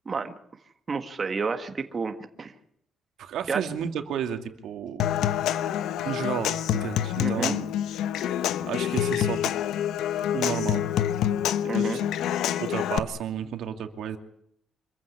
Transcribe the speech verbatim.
Mano, não sei, eu acho tipo. Porque há fãs de muita coisa, tipo. No geral, entendes? Então. Acho que isso é só normal. Depois ultrapassam, encontram outra coisa.